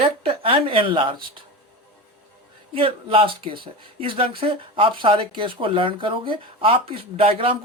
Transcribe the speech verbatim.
And enlarged, ये last case है। इस ढंग से आप सारे केस को लर्न करोगे। आप इस डायग्राम